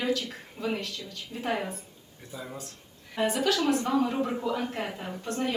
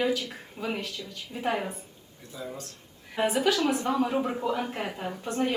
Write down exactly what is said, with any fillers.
Льотчик винищувач. Вітаю вас. Вітаю вас. Запишемо з вами рубрику «Анкета». Познайомимося.